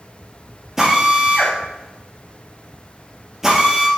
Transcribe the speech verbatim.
(no speech)